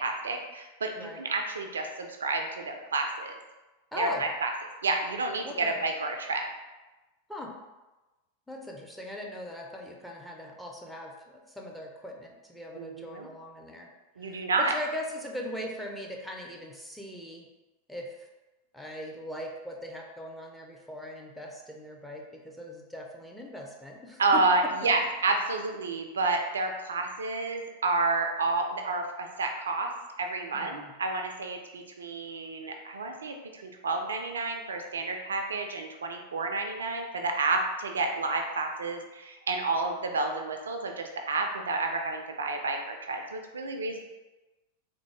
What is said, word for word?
tactic, but you Right. can actually just subscribe to their classes, their Oh, live classes. Yeah, you don't need to get a okay. bike or a tread. Huh. That's interesting. I didn't know that. I thought you kinda had to also have some of their equipment to be able to join No, along in there. you do Which not. I guess is a good way for me to kinda even see if I like what they have going on there before I invest in their bike because it is definitely an investment. Uh, yes, absolutely, but their classes are all th are a set cost every month. Mm, I wanna say it's between I wanna say it's between twelve ninety nine for a standard package and twenty four ninety nine for the app to get live classes and all of the bells and whistles of just the app without ever having to buy a bike or tread, so it's really reasonable.